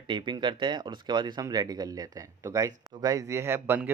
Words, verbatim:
Tapping करते हैं और उसके बाद इसे हम रेडी कर लेते हैं। तो गाइस तो गाइस ये है बन के